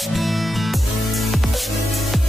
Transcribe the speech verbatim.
(no speech)